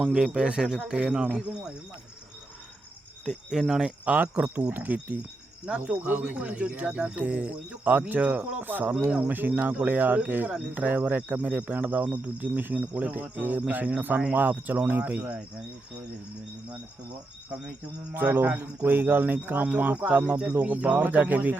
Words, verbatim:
ਮੰਗੇ ਪੈਸੇ ਦਿੱਤੇ ਇਹਨਾਂ ਨੂੰ ਤੇ ਇਹਨਾਂ ਨੇ ਆਹ ਕਰਤੂਤ ਕੀਤੀ ਤੇ ਅੱਜ ਸਾਨੂੰ ਮਸ਼ੀਨਾਂ ਕੋਲੇ ਆ ਕੇ ਡਰਾਈਵਰ ਇੱਕ ਮੇਰੇ ਪਿੰਡ ਦਾ ਉਹਨੂੰ ਦੂਜੀ ਮਸ਼ੀਨ ਕੋਲੇ ਤੇ ਇਹ ਮਸ਼ੀਨ ਸਾਨੂੰ ਆਪ ਚਲਾਉਣੀ ਪਈ। ਚਲੋ ਕੋਈ ਗੱਲ ਨਹੀਂ, ਕੰਮ ਕੰਮ ਲੋਕ ਬਾਹਰ ਜਾ ਕੇ ਵੀ